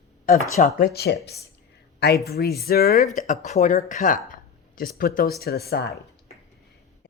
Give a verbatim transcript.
of chocolate chips. I've reserved a quarter cup. Just put those to the side.